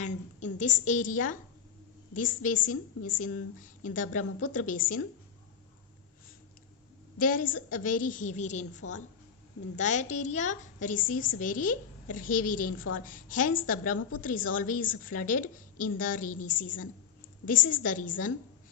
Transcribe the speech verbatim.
And in this area, this basin means in, in the Brahmaputra basin, there is a very heavy rainfall. In that area receives very heavy rainfall. Hence the Brahmaputra is always flooded in the rainy season. This is the reason